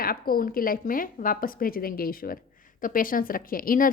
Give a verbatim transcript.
आपको उनकी लाइफ में वापस भेज देंगे ईश्वर। तो पेशेंस रखिए, इनर